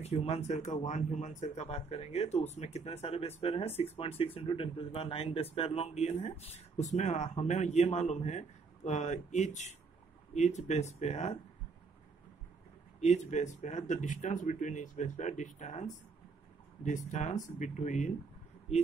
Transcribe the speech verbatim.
Human cell का one human cell का बात करेंगे तो उसमें कितने सारे बेस पेयर हैं, six point six into ten to the power nine base pair long DNA है। उसमें हमें ये मालूम है each each base pair each base pair the distance between each base pair distance distance between